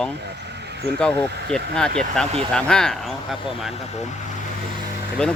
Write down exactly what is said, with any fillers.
สองศูนย์เก้าหกเจ็ดห้าเจ็ดสามสี่สามห้าเอาครับประมาณครับผม